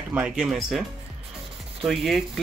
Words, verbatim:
मायके में से। तो ये